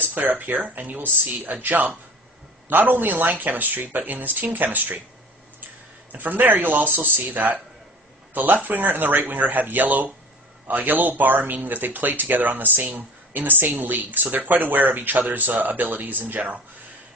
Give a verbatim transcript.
player up here, and you will see a jump, not only in line chemistry, but in his team chemistry. And from there, you'll also see that the left winger and the right winger have yellow, uh, yellow bar, meaning that they play together on the same in the same league. So they're quite aware of each other's uh, abilities in general.